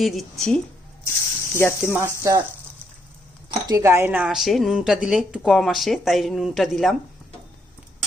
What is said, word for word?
দিয়ে দিচ্ছি যাতে মাছটা ফুটে গায়ে না আসে। নুনটা দিলে একটু কম আসে, তাই নুনটা দিলাম।